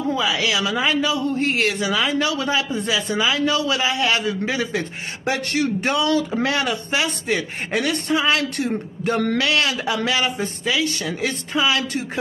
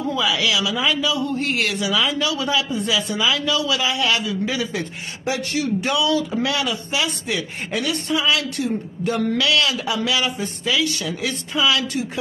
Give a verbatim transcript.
who I am, and I know who he is, and I know what I possess, and I know what I have in benefits, but you don't manifest it. And it's time to demand a manifestation. It's time to